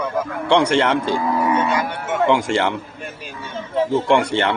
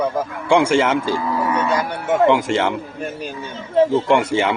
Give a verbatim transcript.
กล้องสยามสิกล้องสยามลูกกล้องสยาม